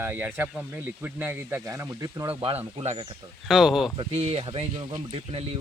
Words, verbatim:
ಎರಡ್ shop company ಲಿಕ್ವಿಡ್ನಾಗ ಇದ್ದಾಗ ನಮ್ಗೆ ಡ್ರಿಪ್ನೊಳಗೆ ಭಾಳ ಅನುಕೂಲ ಆಗಕತ್ತದ. ಪ್ರತಿ ಹದಿನೈದು ಜನಕ್ಕೊಮ್ಮೆ ಡ್ರಿಪ್ನಲ್ಲಿ